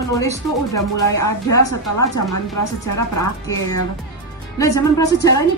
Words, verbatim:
Nulis tuh udah mulai ada setelah zaman prasejarah berakhir. Nah, zaman prasejarah ini